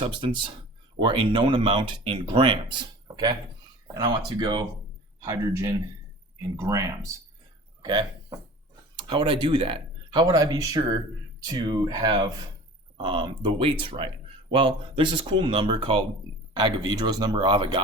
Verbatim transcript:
substance or a known amount in grams, okay? And I want to go hydrogen in grams, okay? How would I do that? How would I be sure to have um, the weights right? Well, there's this cool number called Avogadro's number, Avogadro.